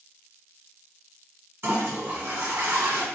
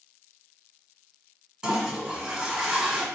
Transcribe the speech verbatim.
(no speech)